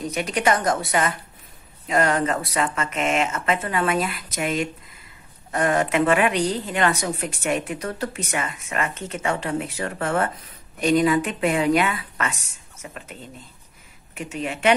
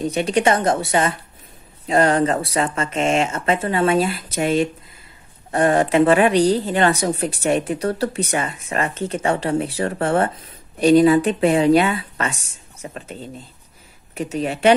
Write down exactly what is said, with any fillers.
Jadi kita nggak usah nggak uh, usah pakai apa itu namanya jahit uh, temporary, ini langsung fix jahit itu tuh bisa selagi kita udah make sure bahwa ini nanti behelnya pas seperti ini gitu ya. Dan